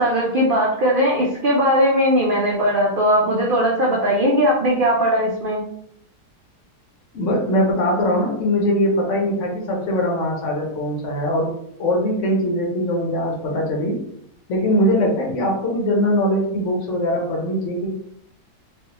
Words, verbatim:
सागर की बात कर रहे हैं, इसके बारे में नहीं मैंने पढ़ा, तो आप मुझे थोड़ा सा बताइए कि आपने क्या पढ़ा इसमें। बस मैं बता तो रहा हूँ ना कि मुझे ये पता ही नहीं था कि सबसे बड़ा महासागर कौन सा है, और और भी कई चीजें थी जो मुझे आज पता चली। लेकिन मुझे लगता है कि आपको भी जनरल नॉलेज की बुक्स वगैरह पढ़नी चाहिए।